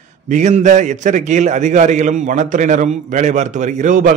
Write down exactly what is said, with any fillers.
மிகுந்த எச்சரிக்கையில் அதிகாரிகளும் வனத்துறையினரும் வேலை பார்த்து வரு இரவு